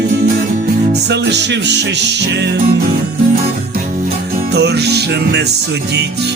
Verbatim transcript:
залишивши ще, тож не судіть.